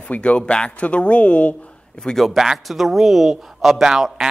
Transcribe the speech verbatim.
If we go back to the rule, if we go back to the rule about